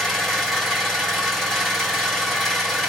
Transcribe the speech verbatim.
(no speech)